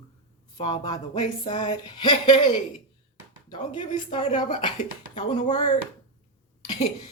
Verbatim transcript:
fall by the wayside. Hey, don't get me started. Y'all want a word?